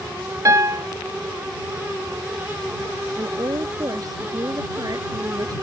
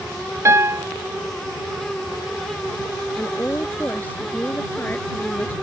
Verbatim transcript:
An old horse drew the cart and looked